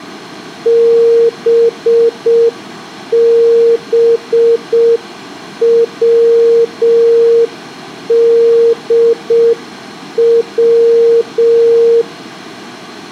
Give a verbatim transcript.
(no speech)